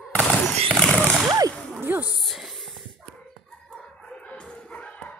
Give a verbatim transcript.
Ay, Dios.